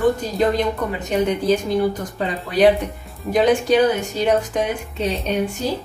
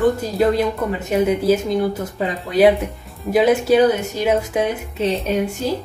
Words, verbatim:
y yo vi un comercial de diez minutos para apoyarte. Yo les quiero decir a ustedes que en sí